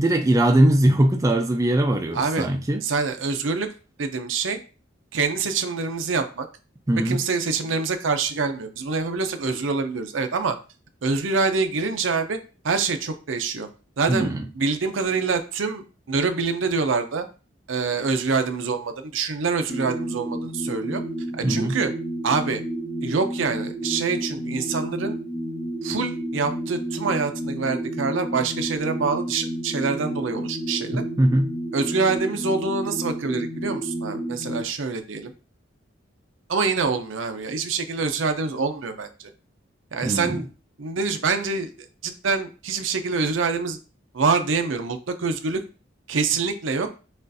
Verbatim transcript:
direkt irademiz yok tarzı bir yere varıyoruz Abi, sanki. Zaten özgürlük dediğimiz şey kendi seçimlerimizi yapmak Hı-hı. ve kimse seçimlerimize karşı gelmiyor. Biz bunu yapabiliyorsak özgür olabiliyoruz. Evet ama özgür iradeye girince abi her şey çok değişiyor. Zaten Hı-hı. bildiğim kadarıyla tüm nörobilimde diyorlardı e, özgür irademiz olmadığını, düşünülen özgür irademiz olmadığını söylüyor. Yani çünkü abi yok yani şey çünkü insanların full yaptığı tüm hayatında verdiği kararlar başka şeylere bağlı dışı, şeylerden dolayı oluşmuş şeyler. Hı hı. Özgür irademiz olduğuna nasıl bakabilirdik biliyor musun abi? Mesela şöyle diyelim. Ama yine olmuyor abi ya. Hiçbir şekilde özgür irademiz olmuyor bence. Yani hı. sen ne düşün? Bence cidden hiçbir şekilde özgür irademiz var diyemiyorum. Mutlak özgürlük kesinlikle yok.